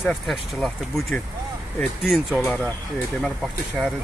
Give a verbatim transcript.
Təşkilatı bu gün dinc olaraq deməli Bakı şəhəri